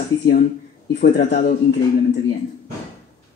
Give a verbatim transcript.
afición y fue tratado increíblemente bien.